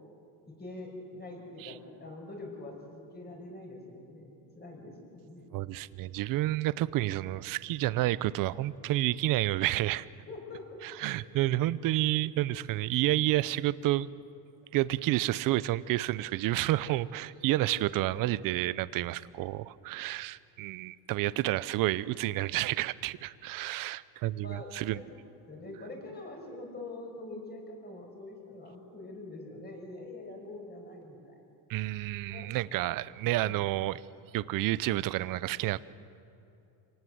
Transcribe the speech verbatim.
いけないっていうか、あの、努力は続けられないですもんね。辛いですもんね。そうですね。自分が特にその好きじゃないことは本当にできないのでなので本当に、なんですかね、いやいや仕事ができる人すごい尊敬するんですけど、自分はもう嫌な仕事はマジで、なんと言いますか、こう、うん、多分やってたらすごい鬱になるんじゃないかなっていう感じがまあ、するんで。そうですよね。これからは仕事の向き合い方もそういう人が増えるんですよね。いやいやいや、そうじゃないみたいな。うーん、ね。なんかね、あの、よく YouTube とかでもなんか好きな